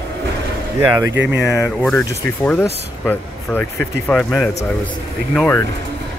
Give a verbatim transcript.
Yeah, they gave me an order just before this, but for like fifty-five minutes I was ignored.